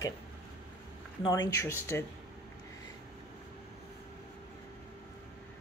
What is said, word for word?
get not interested.